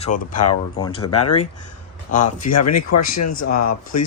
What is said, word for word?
control the power going to the battery. Uh, if you have any questions, uh, please